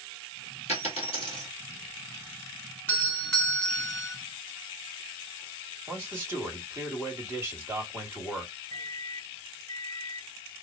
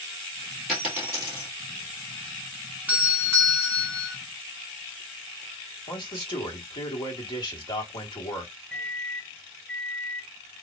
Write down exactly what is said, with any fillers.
Once the steward had cleared away the dishes, Doc went to work.